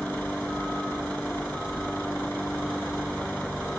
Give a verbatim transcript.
(no speech)